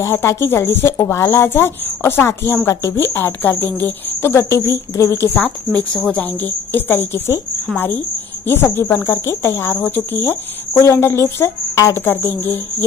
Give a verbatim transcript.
है ताकि जल्दी से उबाल आ जाए और साथ ही हम गट्टे भी ऐड कर देंगे तो गट्टे भी ग्रेवी के साथ मिक्स हो जाएंगे। इस तरीके से हमारी ये सब्जी बन करके तैयार हो चुकी है। कोरिएंडर लीव्स ऐड कर देंगे।